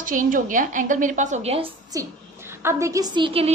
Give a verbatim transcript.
Change हो गया, angle मेरे पास हो गया है सी। अब देखिए सी के लिए